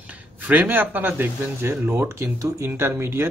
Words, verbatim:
ফ্রেমে আপনারা দেখবেন যে লোড কিন্তু ইন্টারমিডিয়েট